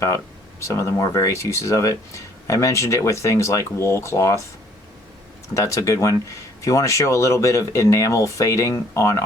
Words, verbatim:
about some of the more various uses of it. I mentioned it with things like wool cloth. That's a good one. If you want to show a little bit of enamel fading on